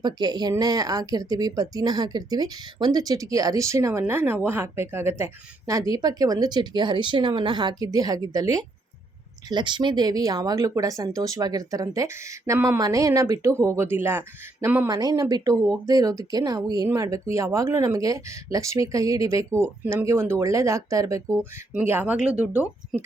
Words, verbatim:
ತುಪ್ಪಕ್ಕೆ ಎಣ್ಣೆ ಹಾಕಿರ್ತೀವಿ, ಪತ್ತಿನ ಹಾಕಿರ್ತೀವಿ, ಒಂದು ಚಿಟಿಕೆ ಅರಿಶಿಣವನ್ನು ನಾವು ಹಾಕಬೇಕಾಗತ್ತೆ. ನಾ ದೀಪಕ್ಕೆ ಒಂದು ಚಿಟಿಕೆ ಅರಿಶಿಣವನ್ನು ಹಾಕಿದ್ದೇ ಆಗಿದ್ದಲ್ಲಿ ಲಕ್ಷ್ಮೀ ದೇವಿ ಯಾವಾಗಲೂ ಕೂಡ ಸಂತೋಷವಾಗಿರ್ತಾರಂತೆ, ನಮ್ಮ ಮನೆಯನ್ನು ಬಿಟ್ಟು ಹೋಗೋದಿಲ್ಲ. ನಮ್ಮ ಮನೆಯನ್ನು ಬಿಟ್ಟು ಹೋಗದೇ ಇರೋದಕ್ಕೆ ನಾವು ಏನು ಮಾಡಬೇಕು, ಯಾವಾಗಲೂ ನಮಗೆ ಲಕ್ಷ್ಮಿ ಕೈ ಹಿಡಿಬೇಕು, ನಮಗೆ ಒಂದು ಒಳ್ಳೇದಾಗ್ತಾ ಇರಬೇಕು, ನಮಗೆ ಯಾವಾಗಲೂ ದುಡ್ಡು